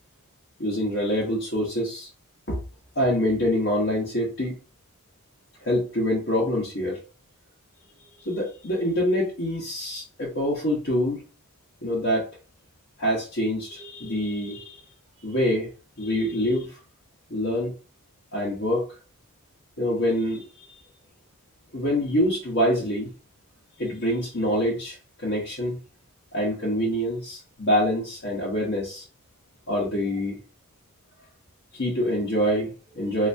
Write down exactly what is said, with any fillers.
Using reliable sources and maintaining online safety help prevent problems here. So the, the internet is a powerful tool, you know, that has changed the way we live, learn, and work. You know, when when used wisely, it brings knowledge, connection, and convenience. Balance and awareness are the key to enjoy enjoy